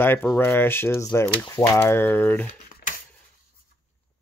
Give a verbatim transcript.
diaper rashes that required